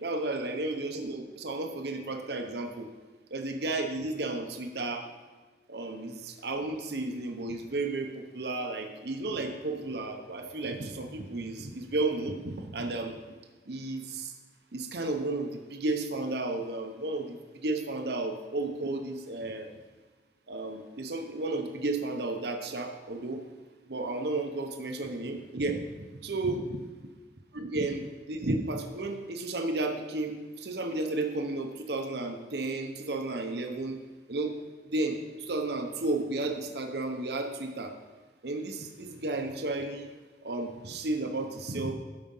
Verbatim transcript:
That was why I was like, let me just, so I'll not forget the practical example. There's a guy, there's this guy on Twitter. Um, he's, I won't say his name, but he's very, very popular. Like, he's not like popular, but I feel like to some people he's, he's well known. And um, he's, he's kind of one of the biggest founder of, um, one of the biggest founder of what we call this, uh, um, there's some, one of the biggest founder of that shop, although, but I don't want to mention the name. Yeah. So, yeah, there's a particular, when social media became, social media started coming up twenty ten, twenty eleven, you know, then twenty twelve we had Instagram, we had Twitter, and this this guy literally um says about himself